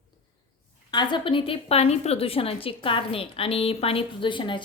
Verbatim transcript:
आज आपण इथे पाणी प्रदूषणाची कारणे आणि पाणी प्रदूषणाचे